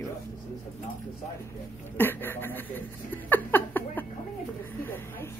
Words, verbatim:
Justices have not decided yet whether to take on that case. We're coming into this legal crisis.